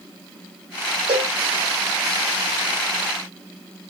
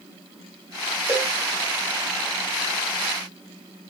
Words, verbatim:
(no speech)